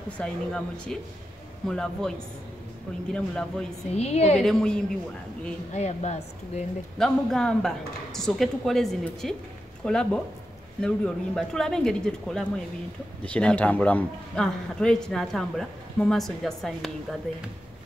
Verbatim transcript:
kusayininga muki mu La Voice oyingire mu La Voice obere muyimbi wange aya basi tugende ngamugamba tusoke tukole zino ki kolabo ne luli oluyimba tulabe engeri gye tukolamu ebintu kinatambulamu ah atoye kinatambula mu maaso nja sayininga then